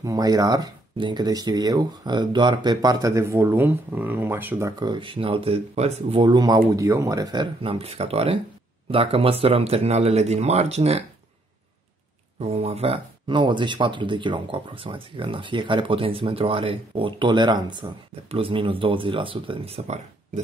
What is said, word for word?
mai rar, din câte știu eu, doar pe partea de volum, nu mai știu dacă și în alte părți, volum audio mă refer, în amplificatoare. Dacă măsurăm terminalele din margine, vom avea nouăzeci și patru de kilo cu aproximație, că fiecare potențimetru are o toleranță de plus minus douăzeci la sută, mi se pare.